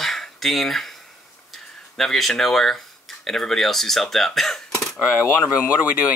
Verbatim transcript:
Dean, Navigation Nowhere, and everybody else who's helped out. Alright, Wonder Boom, what are we doing?